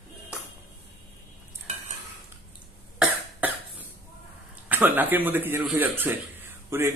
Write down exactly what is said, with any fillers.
নাকের মধ্যে কি যেন উঠে যাচ্ছে।